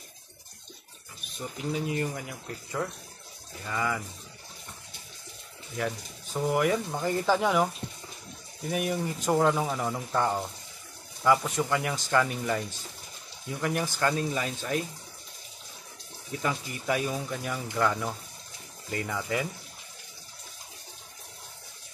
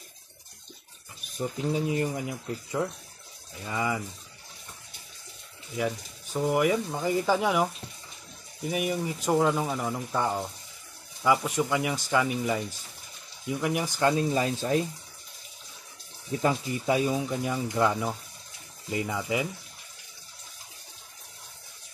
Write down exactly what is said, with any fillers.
So, tingnan nyo yung kanyang picture. Ayan. Ayan. So, ayan. Makikita nyo, no? Tingnan yung hitsura ng ano, ng tao. Tapos yung kanyang scanning lines. Yung kanyang scanning lines ay kitang-kita yung kanyang grano. Play natin.